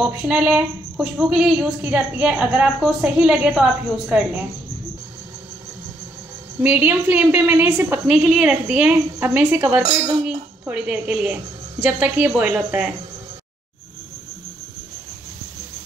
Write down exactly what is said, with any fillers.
Optional है, खुशबू के लिए यूज़ की जाती है, अगर आपको सही लगे तो आप यूज़ कर लें। मीडियम फ्लेम पे मैंने इसे पकने के लिए रख दिया है। अब मैं इसे कवर कर दूंगी थोड़ी देर के लिए, जब तक ये बॉईल होता है।